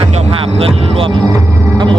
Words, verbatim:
เจ้าภาพเพิ่นร่วมทั้งหมด